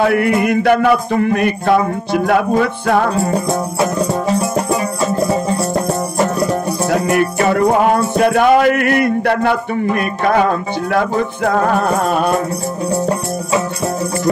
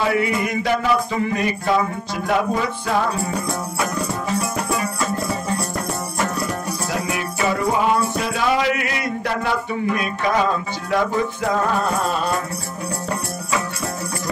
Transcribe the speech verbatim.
in der Nacht um mich kommt la buzzam Sani karwan sarai in der Nacht um mich kommt la buzzam